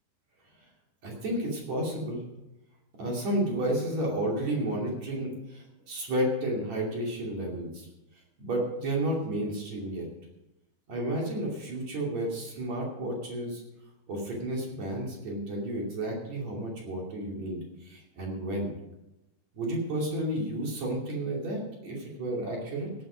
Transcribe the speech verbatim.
I think it's possible. Uh, some devices are already monitoring sweat and hydration levels, but they are not mainstream yet. I imagine a future where smartwatches or fitness bands can tell you exactly how much water you need and when. Would you personally use something like that if it were accurate?